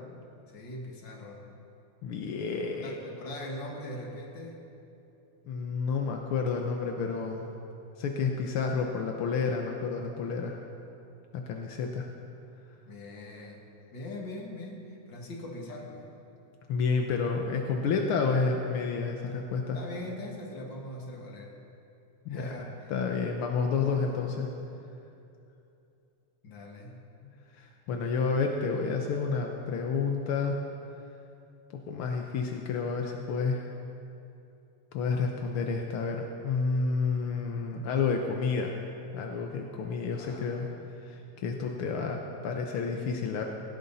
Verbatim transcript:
Sí, Pizarro. ¿Te Bien. acordás el nombre de repente? No me acuerdo el nombre, pero sé que es Pizarro por la polera, me acuerdo de la polera, la camiseta. Bien, bien, bien, bien. Francisco Pizarro. Bien, pero ¿es completa o es media esa Está respuesta? bien, esa se la podemos hacer valer. Ya, está bien. Vamos dos dos entonces. Dale. Bueno, yo a ver, te voy a hacer una pregunta un poco más difícil, creo, a ver si puedes, puedes responder esta. A ver, mm, algo de comida, algo de comida. Yo sé que, Ajá. que esto te va a parecer difícil. A ver.